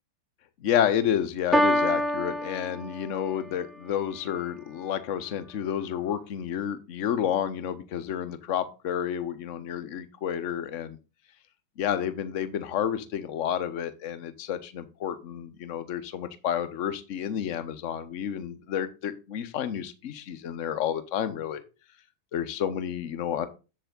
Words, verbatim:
Yeah, it is. Yeah, it is accurate, and you know, there those are like I was saying too. Those are working year year long. You know, because they're in the tropical area, where, you know, near the equator, and yeah, they've been they've been harvesting a lot of it, and it's such an important. You know, there's so much biodiversity in the Amazon. We even there there we find new species in there all the time. Really, there's so many. You know,